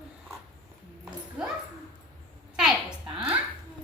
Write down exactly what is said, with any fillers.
చాయ్ పోస్తా.